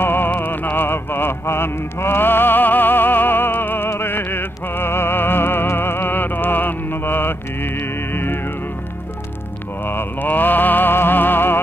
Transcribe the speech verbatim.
Son of the hunter is heard on the hill. The Lord